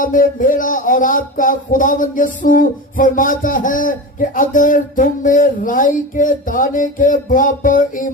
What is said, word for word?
में मेरा और आपका खुदावंद यीशु फरमाता है कि अगर तुम में राई के दाने के बराबर